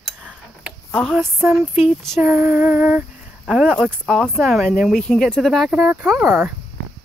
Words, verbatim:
Awesome feature. Oh, that looks awesome. And then we can get to the back of our car.